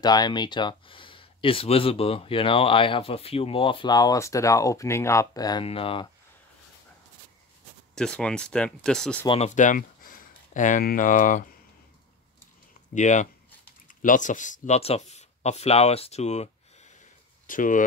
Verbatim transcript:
diameter is visible. You know, I have a few more flowers that are opening up, and uh, this one's them. This is one of them, and uh, yeah, lots of lots of, of flowers to to. Uh,